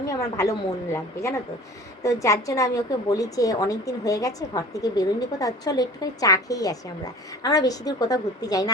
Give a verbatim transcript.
আমার ভালো মন লাগবে, জানো তো। তো যার জন্য আমি ওকে বলি যে অনেক দিন হয়ে গেছে ঘর থেকে বেরোয়নি কোথাও, চলো একটুখানি চা খেয়েই আসি আমরা আমরা বেশি দূর কোথাও ঘুরতে যাই না।